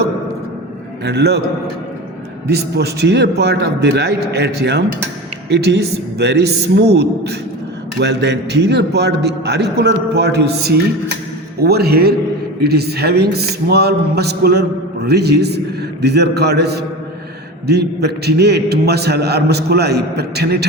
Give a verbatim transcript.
and look, this posterior part of the right atrium, it is very smooth, while the anterior part, the auricular part you see over here, it is having small muscular ridges. These are called as the pectinate muscle or musculi, pectinate